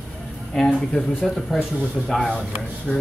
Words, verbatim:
And because we set the pressure with the dial here, and it's very